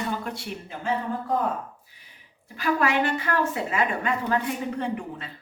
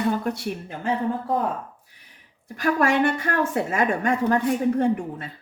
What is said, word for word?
โทมัสก็ชิมเดี๋ยวแม่โทมัสก็จะพักไว้นะข้าวเสร็จแล้วเดี๋ยวแม่โทมัสให้เพื่อนๆดูนะ